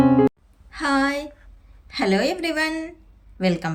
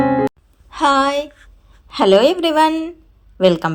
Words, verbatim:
hi hello everyone, welcome